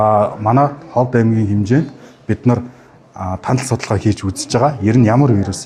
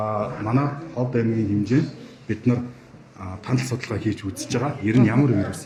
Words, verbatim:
Манай ховд аймгийн хэмжээнд бид нар танил судалгаа хийж үзэж байгаа. Ер нь ямар вирус